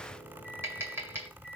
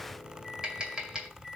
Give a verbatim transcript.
(no speech)